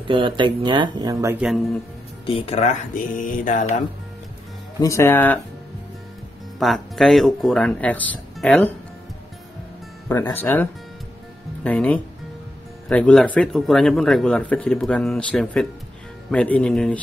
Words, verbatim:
ke tagnya yang bagian di kerah di dalam. Ini saya pakai ukuran X L, ukuran X L. Nah ini regular fit, ukurannya pun regular fit, jadi bukan slim fit, made in Indonesia.